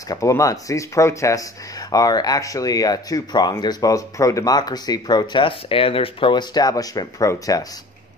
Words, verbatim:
couple of months. These protests are actually uh, two-pronged. There's both pro-democracy protests and there's pro-establishment protests.